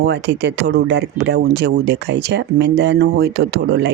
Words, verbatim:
હોવાથી તે થોડું ડાર્ક બ્રાઉન જેવું દેખાય છે. મેંદાનું હોય તો થોડો લાઇટ